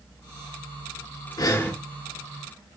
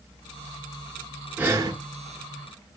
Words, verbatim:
(no speech)